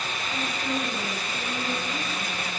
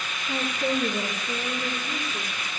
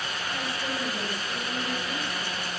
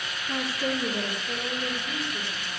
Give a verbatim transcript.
How intelligent can animals be?